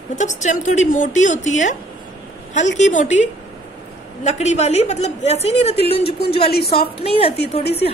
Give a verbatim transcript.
मतलब स्टेम थोड़ी मोटी होती है, हल्की मोटी लकड़ी वाली, मतलब ऐसे ही नहीं रहती लुंज पुंज वाली, सॉफ्ट नहीं रहती, थोड़ी सी